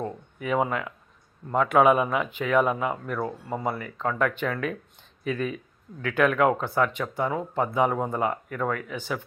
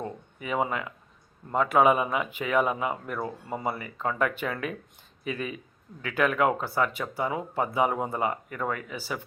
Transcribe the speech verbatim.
ఏమన్నా మాట్లాడాలన్నా చేయాలన్నా మీరు మమ్మల్ని కాంటాక్ట్ చేయండి. ఇది డీటెయిల్గా ఒకసారి చెప్తాను. పద్నాలుగు వందల ఇరవై ఎస్ఎఫ్